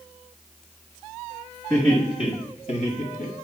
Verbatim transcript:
(no speech)